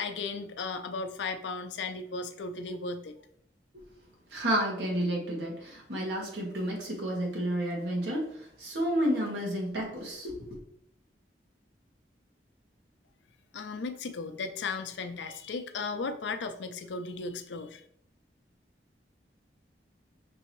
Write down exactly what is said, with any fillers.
I gained uh, about five pounds and it was totally worth it. Ha, I can relate to that. My last trip to Mexico was a culinary adventure. So many amazing tacos. Uh, Mexico, that sounds fantastic. Uh, what part of Mexico did you explore?